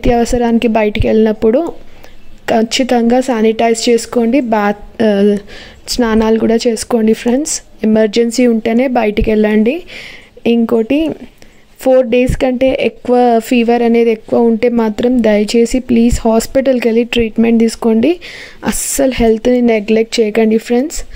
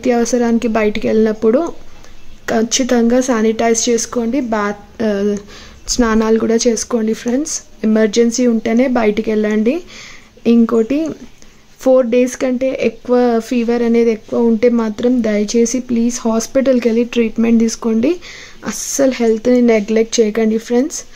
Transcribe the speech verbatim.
అత్యవసరానికి బయటికి వెళ్ళినప్పుడు ఖచ్చితంగా శానిటైజ్ చేసుకోండి, బాత్ స్నానాలు కూడా చేసుకోండి ఫ్రెండ్స్. ఎమర్జెన్సీ ఉంటేనే బయటికి వెళ్ళండి. ఇంకోటి ఫోర్ డేస్ కంటే ఎక్కువ ఫీవర్ అనేది ఎక్కువ ఉంటే మాత్రం దయచేసి ప్లీజ్ హాస్పిటల్కి వెళ్ళి ట్రీట్మెంట్ తీసుకోండి. అస్సలు హెల్త్ని నెగ్లెక్ట్ చేయకండి ఫ్రెండ్స్.